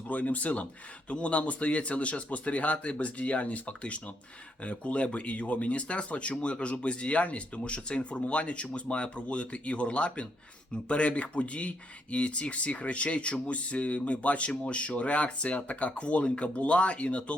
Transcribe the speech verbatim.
Збройним силам. Тому нам остається лише спостерігати бездіяльність фактично Кулеби і його міністерства. Чому я кажу бездіяльність? Тому що це інформування чомусь має проводити Ігор Лапін, перебіг подій і цих всіх речей чомусь ми бачимо, що реакція така кволенька була і на тому